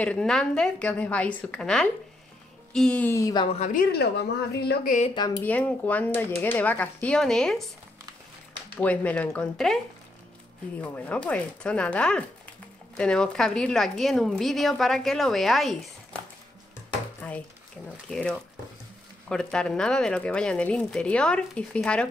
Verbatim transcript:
Hernández, que os dejo ahí su canal. Y vamos a abrirlo, vamos a abrirlo, que también cuando llegué de vacaciones pues me lo encontré. Y digo, bueno, pues esto nada, tenemos que abrirlo aquí en un vídeo para que lo veáis. Ahí, que no quiero cortar nada de lo que vaya en el interior. Y fijaros